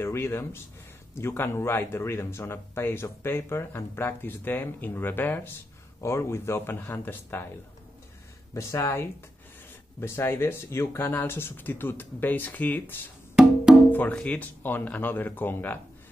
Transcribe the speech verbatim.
the rhythms, you can write the rhythms on a piece of paper and practice them in reverse or with the open hand style. Beside, besides, you can also substitute bass hits for hits on another conga.